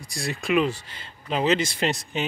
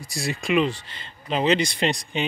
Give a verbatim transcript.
It is a close. Now where this fence ends.